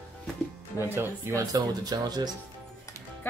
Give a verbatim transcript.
You want to tell? You want to tell them what the challenge is?